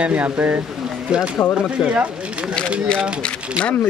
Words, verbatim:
यहाँ पे प्याज का और मत कर मैम।